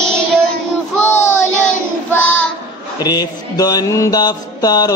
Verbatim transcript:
رفد دفتر